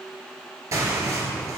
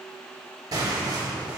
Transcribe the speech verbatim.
(no speech)